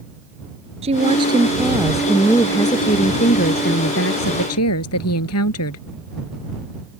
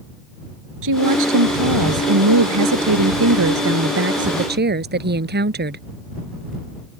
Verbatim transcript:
She watched him pause and move hesitating fingers on the backs of the chairs that he encountered.